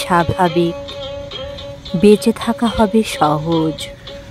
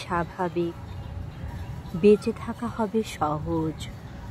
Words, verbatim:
স্বাভাবিক, বেঁচে থাকা হবে সহজ।